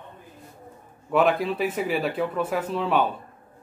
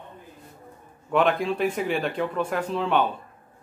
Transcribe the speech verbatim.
Agora aqui não tem segredo, aqui é o processo normal.